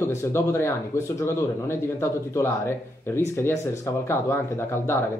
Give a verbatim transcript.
che se dopo tre anni questo giocatore non è diventato titolare e rischia di essere scavalcato anche da Caldara, che